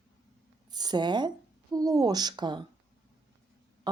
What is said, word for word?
Це ложка.